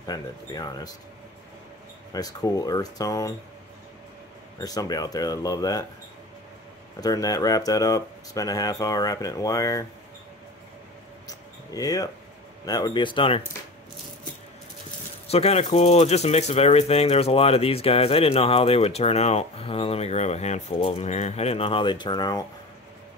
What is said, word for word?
pendant, to be honest. Nice cool earth tone. There's somebody out there that love that. I turned that, wrapped that up, spent a half hour wrapping it in wire. Yep, that would be a stunner. So kind of cool, just a mix of everything. There's a lot of these guys. I didn't know how they would turn out. Uh, let me grab a handful of them here. I didn't know how they'd turn out.